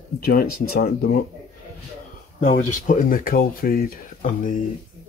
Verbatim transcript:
joints and tightened them up. Now we're just putting the cold feed and the